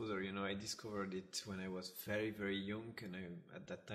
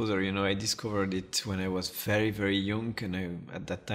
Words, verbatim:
You know, I discovered it when I was very, very young, and I, at that time